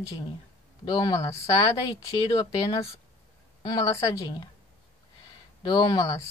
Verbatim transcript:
Dou uma laçada e tiro apenas uma laçadinha. Dou uma laçada.